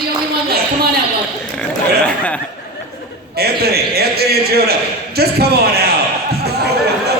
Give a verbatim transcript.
Come on out, Anthony, Anthony and Jonah, just come on out.